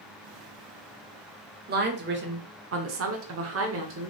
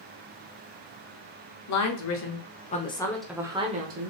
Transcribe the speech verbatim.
Lines written on the summit of a high mountain